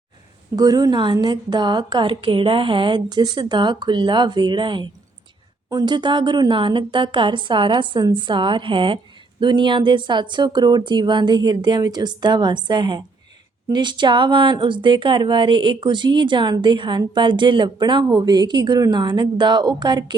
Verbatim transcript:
ਗੁਰੂ ਨਾਨਕ ਦਾ ਘਰ ਕਿਹੜਾ ਹੈ, ਜਿਸ ਦਾ ਖੁੱਲ੍ਹਾ ਵਿਹੜਾ ਏ। ਉਂਝ ਤਾਂ ਗੁਰੂ ਨਾਨਕ ਦਾ ਘਰ ਸਾਰਾ ਸੰਸਾਰ ਹੈ। ਦੁਨੀਆਂ ਦੇ ਸੱਤ ਸੌ ਕਰੋੜ ਜੀਵਾਂ ਦੇ ਹਿਰਦਿਆਂ ਵਿੱਚ ਉਸਦਾ ਵਾਸਾ ਹੈ। ਨਿਸ਼ਚਾਵਾਨ ਉਸਦੇ ਘਰ ਬਾਰੇ ਇਹ ਕੁਝ ਹੀ ਜਾਣਦੇ ਹਨ, ਪਰ ਜੇ ਲੱਭਣਾ ਹੋਵੇ ਕਿ ਗੁਰੂ ਨਾਨਕ ਦਾ ਉਹ ਘਰ